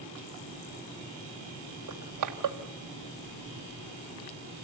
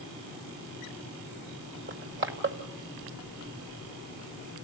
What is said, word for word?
(no speech)